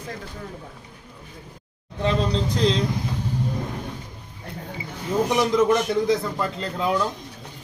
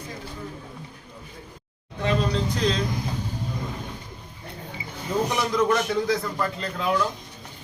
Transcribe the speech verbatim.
గ్రామం నుంచి యువకులందరూ కూడా తెలుగుదేశం పార్టీలోకి రావడం,